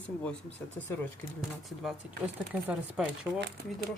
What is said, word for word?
вісім вісімдесят. Це сирочки дванадцять двадцять. Ось таке зараз печиво від